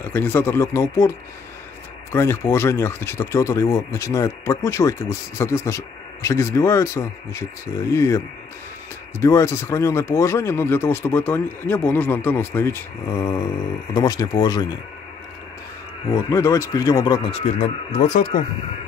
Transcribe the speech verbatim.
конденсатор лег на упор, в крайних положениях, значит, актуатор его начинает прокручивать, как бы, соответственно, шаги сбиваются, значит, и сбивается сохраненное положение, но для того, чтобы этого не было, нужно антенну установить э, в домашнее положение. Вот. Ну и давайте перейдем обратно теперь на двадцатку.